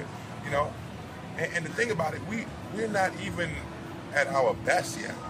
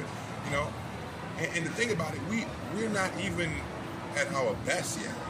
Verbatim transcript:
You know, and, and the thing about it, we we're not even at our best yet.